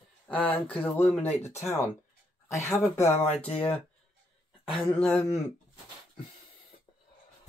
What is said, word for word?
and could illuminate the town. I have a better idea, and um,